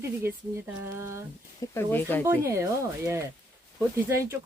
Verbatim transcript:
드리겠습니다. 색깔 이거 삼 번이에요. 예. 그 디자인 조금